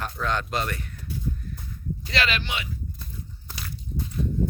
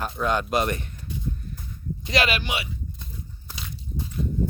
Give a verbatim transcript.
Hot Rod Bubby. Get out of that mud.